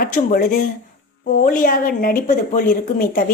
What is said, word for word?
மாற்றும் பொழுது போலியாக நடிப்பது போல் இருக்குமே தவிர